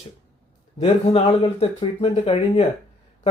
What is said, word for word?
ദീർഘനാളുകളത്തെ treatment കഴിഞ്ഞ്